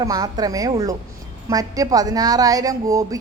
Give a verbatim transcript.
മാത്രമേ ഉള്ളൂ. മറ്റ് പതിനാറായിരം ഗോപി